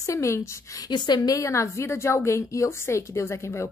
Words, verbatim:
semente e semeia na vida de alguém. E eu sei que Deus é quem vai